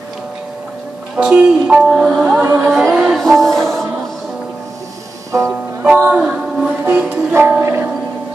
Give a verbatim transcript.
Kita